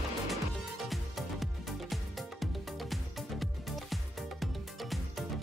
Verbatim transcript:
(no speech)